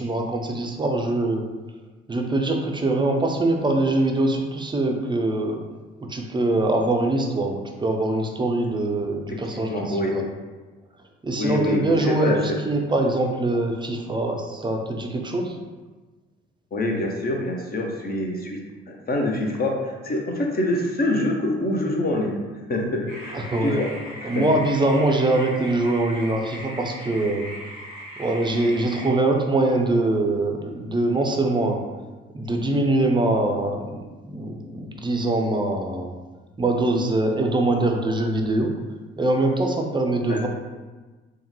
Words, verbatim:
Tu me racontes cette histoire, je, je peux dire que tu es vraiment passionné par les jeux vidéo, surtout ceux que, où tu peux avoir une histoire, où tu peux avoir une story de, du personnage Effectivement, oui. principal. Et Oui, sinon, t'aimes oui, bien c'est jouer à tout vrai, ce qui est, par exemple, euh, FIFA, ça te dit quelque chose? oui, bien sûr, bien sûr, je suis, je suis un fan de FIFA. C'est, en fait, c'est le seul jeu que- où je joue en ligne. FIFA. Ouais. Moi, bizarrement, j'ai arrêté de jouer en ligne à FIFA parce que voilà, j'ai j'ai trouvé un autre moyen de, de non seulement de diminuer ma, disons, ma, ma dose hebdomadaire de jeux vidéo, et en même temps, ça me permet de